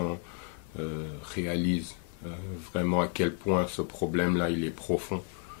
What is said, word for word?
on euh, réalise euh, vraiment à quel point ce problème-là il est profond